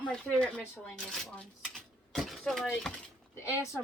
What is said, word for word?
my favorite miscellaneous ones. So like the A S M